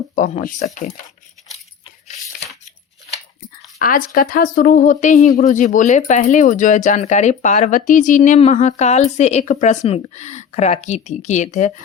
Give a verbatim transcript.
पहुंच सके। आज कथा शुरू होते ही गुरुजी बोले, पहले वो जो है जानकारी, पार्वती जी ने महाकाल से एक प्रश्न खड़ा की थी किए थे।